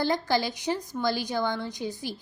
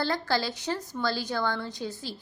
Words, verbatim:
અલગ કલેક્શન્સ મળી જવાનું છે. સી